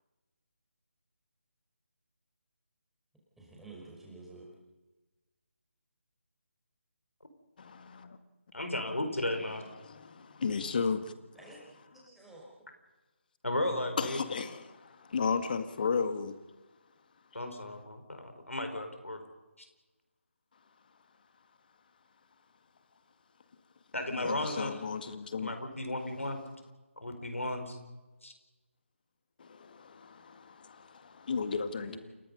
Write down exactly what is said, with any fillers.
I know you thought you was up. I'm trying to hoop today, man. Me too. I wrote like me. No, I'm trying to for real hoop. I'm sorry. I might go to work. I get my runs on. My repeat one v one. Repeat ones. You gonna get up there and